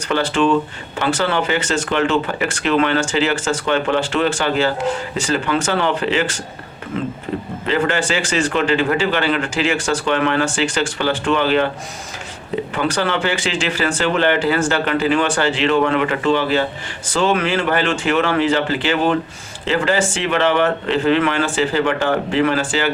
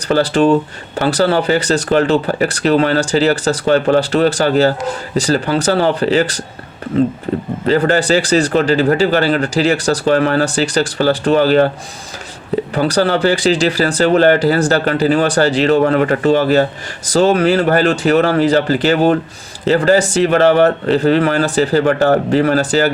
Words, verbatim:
Plus two, function of x equal to x Q minus three x square plus two x आ गया। इसलिए function of x F dash x is को derivative करेंगे तो three x square minus six x plus two आ गया। Function of x is differentiable eight hence the continuous है zero one बटा to आ गया। So mean value theorem is applicable. F dash C बराबर F B minus F A बटा B minus ए।